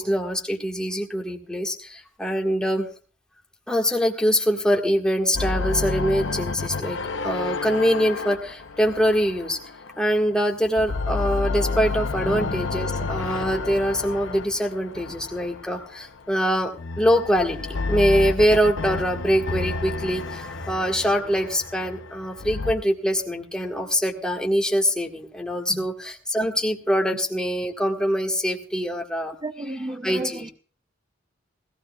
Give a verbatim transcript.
lost, it is easy to replace. And um, also like useful for events, travels, or emergencies, like uh, convenient for temporary use. And uh, there are uh, despite of advantages, uh, there are some of the disadvantages, like uh, uh, low quality, may wear out or uh, break very quickly, uh, short lifespan, uh, frequent replacement can offset the initial saving, and also some cheap products may compromise safety or uh, hygiene.